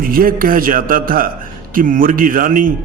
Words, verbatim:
यह कहा जाता था कि मुर्गी रानी